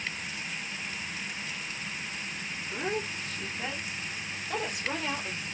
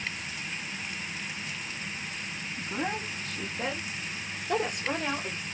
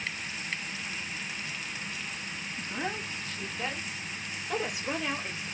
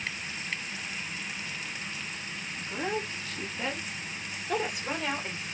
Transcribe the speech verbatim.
Alright, she says, let us run out and